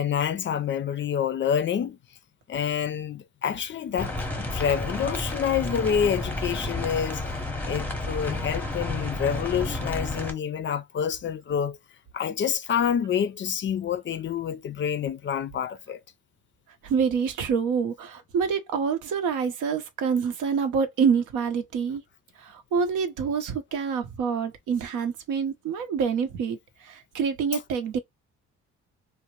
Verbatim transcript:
enhance our memory or learning. And actually, that could revolutionize the way education is. It could help in revolutionizing even our personal growth. I just can't wait to see what they do with the brain implant part of it. Very true. But it also raises concern about inequality. Only those who can afford enhancement might benefit, creating a tech